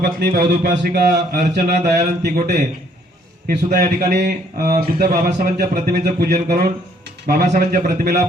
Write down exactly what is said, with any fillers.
पत्नी बौद्धोपासिका अर्चना दयानंद तिकोटे हे सुद्धा या ठिकाणी बुद्ध बाबासाहेबांच्या प्रतिमेचं पूजन करून बाबासाहेबांच्या प्रतिमेला